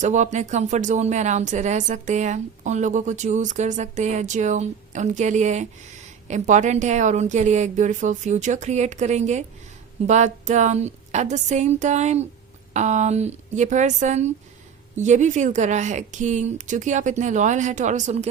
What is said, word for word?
तो वो अपने कंफर्ट जोन में आराम से रह सकते हैं, उन लोगों को चूज़ कर सकते हैं जो उनके लिए इम्पॉर्टेंट है और उनके लिए एक ब्यूटीफुल फ्यूचर क्रिएट करेंगे। But at the same time ये पर्सन ये भी फील कर रहा है कि चूंकि आप इतने लॉयल हैं टॉरस उनके